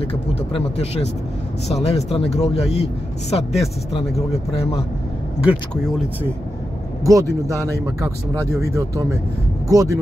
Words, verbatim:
puta prema T šest sa leve strane groblja i sa desne strane groblja prema Grčkoj ulici. Godinu dana ima kako sam radio video o tome. Godinu